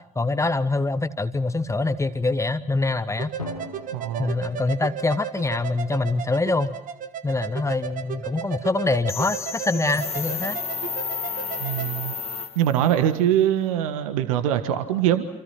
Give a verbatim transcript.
Còn cái đó là ông hư, ông phải tự trưng vào xứng sửa này kia kiểu, kiểu vậy á, nôm na là vậy á. Nên là, còn người ta treo hết cái nhà mình cho mình xử lý luôn, nên là nó hơi cũng có một số vấn đề nhỏ phát sinh ra kiểu như thế. Nhưng mà nói vậy thôi chứ bình thường tôi ở trọ cũng hiếm